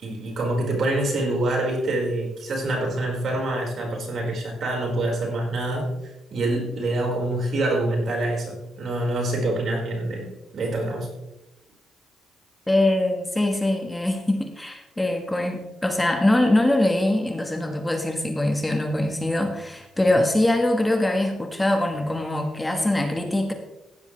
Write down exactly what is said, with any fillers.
y, y como que te ponen en ese lugar, viste, de quizás una persona enferma es una persona que ya está, no puede hacer más nada, y él le da como un giro argumental a eso. No, no sé qué opinas bien de, de esta trama. Eh, sí, sí. eh, eh, coi- o sea, no, no lo leí, entonces no te puedo decir si coincido o no coincido, pero sí algo creo que había escuchado con, como que hace una crítica.